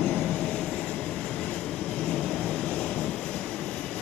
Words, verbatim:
(no speech)